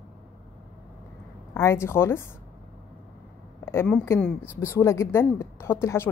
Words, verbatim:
عادي خالص، ممكن بسهولة جدا بتحطي الحشو